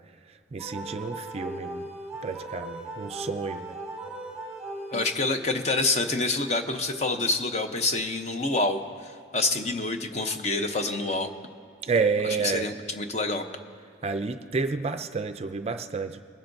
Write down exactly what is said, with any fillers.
me sentindo um filme, praticamente, um sonho. Eu acho que era interessante nesse lugar, quando você falou desse lugar, eu pensei no luau, assim de noite com a fogueira fazendo luau. É, eu acho que seria muito, muito legal. Ali teve bastante, eu vi bastante.